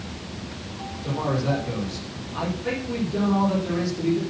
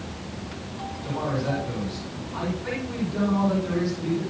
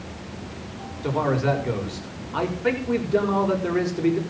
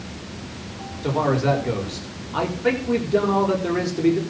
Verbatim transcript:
so far as that goes. I think we've done all that there is to be done.